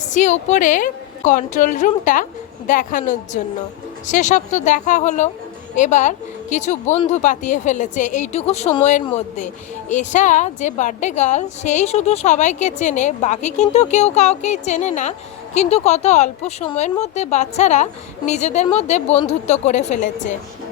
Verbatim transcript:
এসছি উপরে কন্ট্রোল রুমটা দেখানোর জন্য। সেসব তো দেখা হলো, এবার কিছু বন্ধু পাতিয়ে ফেলেছে এইটুকু সময়ের মধ্যে। এশা যে বার্থডে গার্ল সেই শুধু সবাইকে চেনে, বাকি কিন্তু কেউ কাউকেই চেনে না। কিন্তু কত অল্প সময়ের মধ্যে বাচ্চারা নিজেদের মধ্যে বন্ধুত্ব করে ফেলেছে।